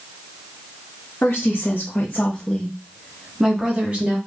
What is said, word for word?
First he says quite softly, "My brothers know